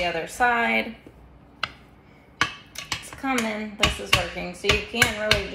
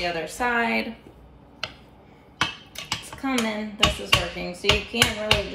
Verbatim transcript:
The other side. It's coming. This is working. So you can't really